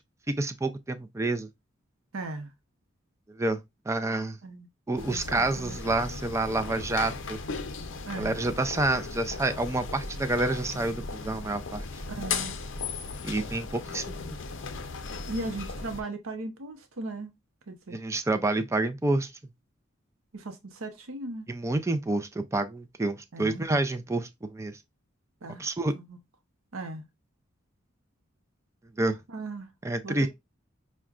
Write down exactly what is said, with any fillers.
fica-se pouco tempo preso, É. entendeu? Ah, o- os casos lá, sei lá, Lava Jato, a É. galera já tá sa... já sai, alguma parte da galera já saiu da prisão, a maior parte. É. E tem pouquíssimo. E a gente trabalha e paga imposto, né? Quer A dizer, gente trabalha e paga imposto. e faz tudo certinho, né? E muito imposto. Eu pago o quê? Uns dois mil É. reais de imposto por mês. Um Ah, absurdo, É. entendeu? Ah, É você, tri.